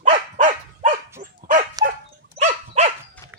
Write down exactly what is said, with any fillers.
(no speech)